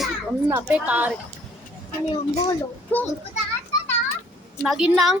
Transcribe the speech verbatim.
Ang nape, kari. Ano yung bolo? Naging nang?